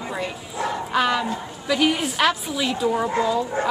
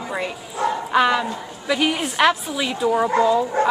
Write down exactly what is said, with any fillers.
great. Um, but he is absolutely adorable.